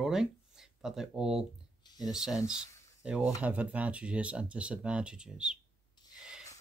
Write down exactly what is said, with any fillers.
rolling, but they all, in a sense, they all have advantages and disadvantages.